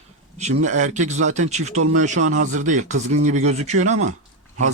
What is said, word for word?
Şimdi erkek zaten çift olmaya şu an hazır değil. Kızgın gibi gözüküyor ama